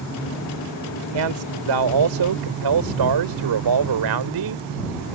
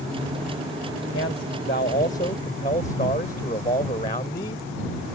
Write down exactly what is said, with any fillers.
Canst thou also tell stars to revolve around thee?